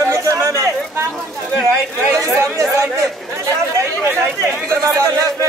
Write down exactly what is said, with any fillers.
right right सामने सामने